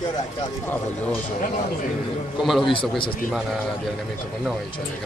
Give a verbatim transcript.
Meraviglioso. Come l'ho visto questa settimana di allenamento con noi, cioè